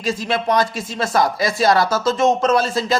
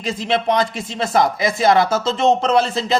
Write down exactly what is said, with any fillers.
किसी में पांच, किसी में सात, ऐसे आ रहा था। तो जो ऊपर वाली संख्या